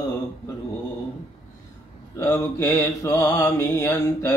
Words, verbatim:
प्रभु सबके स्वामी अंतर